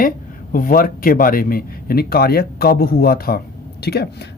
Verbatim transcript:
Work के बारे में, यानी कार्य कब हुआ था। ठीक है,